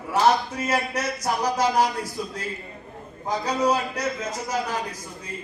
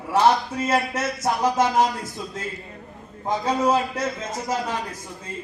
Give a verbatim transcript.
రాత్రి అంటే చల్లదనాన్ని ఇస్తుంది, పగలు అంటే వెచ్చదనాన్ని ఇస్తుంది.